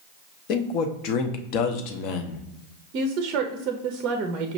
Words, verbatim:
Think what drink does to men. Use the shortness of this letter, my dear.